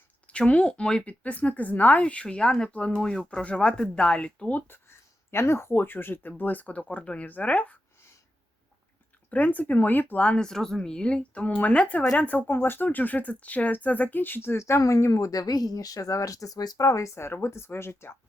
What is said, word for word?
Чому мої підписники знають, що я не планую проживати далі тут? Я не хочу жити близько до кордонів з РФ. В принципі, мої плани зрозумілі. Тому мене цей варіант цілком влаштовує, чим швидше це закінчиться, тим мені буде вигідніше завершити свої справи і все, робити своє життя.